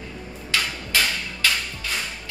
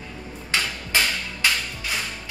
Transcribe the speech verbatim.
(no speech)